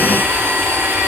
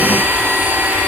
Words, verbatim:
(no speech)